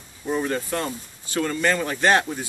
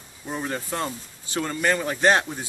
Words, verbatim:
or over their thumb. So when a man went like that with his